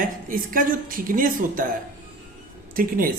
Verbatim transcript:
इसका जो थिकनेस होता है, थिकनेस